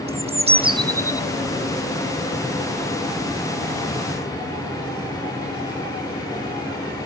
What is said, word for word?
(no speech)